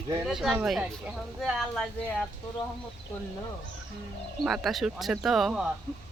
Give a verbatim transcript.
বাতাস উঠছে তো